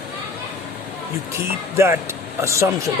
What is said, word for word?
you keep that assumption